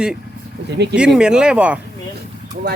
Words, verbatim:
กินเหม็นเลยบ่